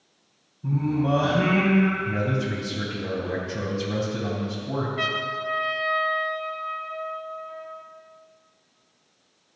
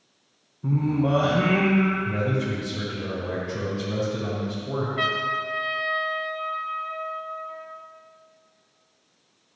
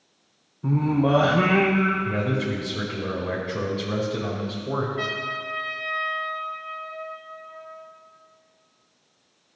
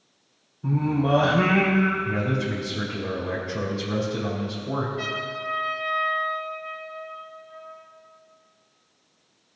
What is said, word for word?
Mm, uh, hmm. The other three circular electrodes rested on his forehead.